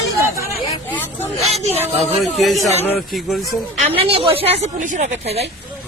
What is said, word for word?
তারপরে কি হয়েছে, আপনারা কি করেছেন? আমরা নিয়ে বসে আছি পুলিশের অপেক্ষায় ভাই।